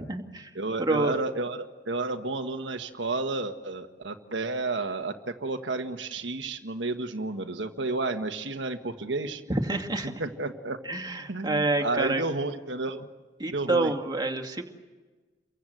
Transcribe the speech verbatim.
Eu, eu era, Pronto. eu era, eu era bom aluno na escola até, até colocarem um X no meio dos números. Aí eu falei, uai, mas X não era em português? É, Aí cara. deu ruim, entendeu? Deu ruim. Então, velho, se